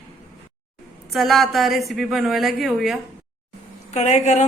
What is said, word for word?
चला आता रेसिपी बनवायला घेऊया. कढई गरम